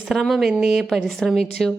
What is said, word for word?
ശ്രമമെന്നേ പരിശ്രമിച്ചു.